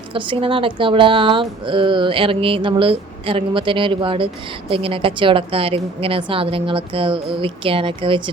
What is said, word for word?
കുറച്ചിങ്ങനെ നടക്കുക. അവിടെ ആ ഇറങ്ങി നമ്മൾ ഇറങ്ങുമ്പോഴത്തേനും ഒരുപാട് ഇങ്ങനെ കച്ചവടക്കാരും ഇങ്ങനെ സാധനങ്ങളൊക്കെ വിൽക്കാനൊക്കെ വെച്ചിട്ട്